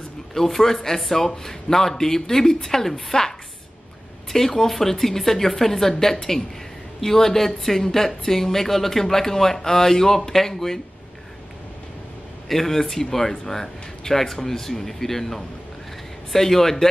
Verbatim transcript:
your first S L. Now Dave, they be telling facts. Take one for the team. He said your friend is a dead thing. You are that thing, that thing. Make her looking black and white. Uh, you're a penguin. Infamous T-Bars, man. Tracks coming soon if you didn't know. Say you're a dead